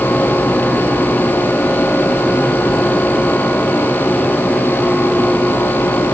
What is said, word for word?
(no speech)